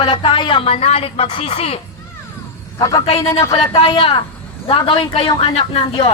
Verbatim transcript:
Palataya, manalig, magsisi. Kapag kayo nananampalataya, gagawin kayong anak ng Diyos.